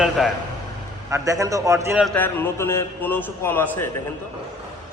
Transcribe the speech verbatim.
Tyre. আর দেখেন তো original tyre নতুনের কোনো অংশ কম আছে, দেখেন তো।